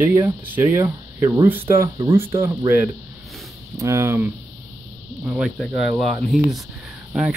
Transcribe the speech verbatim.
Decidia, Hirusta, Hirusta Red. Um, I like that guy a lot, and he's actually